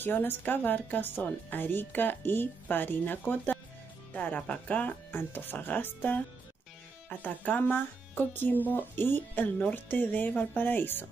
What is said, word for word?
regiones Cabarca son Arica y Parinacota, Tarapacá, Antofagasta, Atacama, Coquimbo y el norte de Valparaíso.